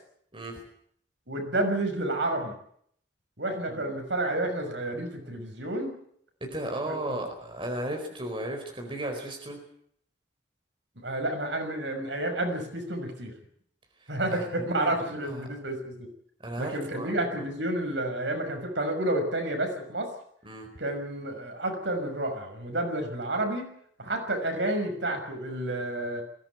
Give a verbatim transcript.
والدبلج للعربي، واحنا كنا بنتفرج عليه واحنا صغيرين في التلفزيون. ايه ده؟ اه انا عرفته عرفته كان بيجي على سبيس تون. ما لا ما انا من, من ايام قبل سبيس تون بكتير. ما اعرفش بالنسبه اه لسبيس تون، انا لكن عارفه كان بيجي اه. على التلفزيون ال- ايام ما كان في القناه الاولى والثانيه بس في مصر. مم. كان اكتر من رائع، مدبلج بالعربي، وحتى الاغاني بتاعته ال-